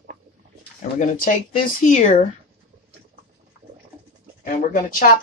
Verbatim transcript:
And we're going to take this here and we're going to chop